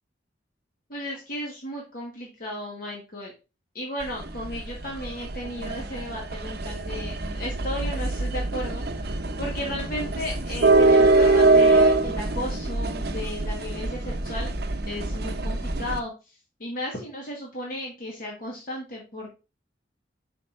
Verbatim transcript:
Pues es que es muy complicado, Michael. Y bueno, con ello también he tenido ese debate mental de estoy o no estoy de acuerdo, porque realmente eh, el tema de- del acoso, de la violencia sexual es muy complicado. Y más si no se supone que sea constante,